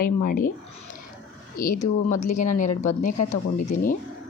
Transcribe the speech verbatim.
Fry ಮಾಡಿ. ಇದು ಮೊದಲಿಗೆ ನಾನು ಎರಡು ಬದನೆಕಾಯಿ ತೊಗೊಂಡಿದ್ದೀನಿ.